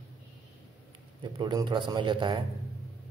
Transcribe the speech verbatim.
Uploading थोड़ा समय लेता है।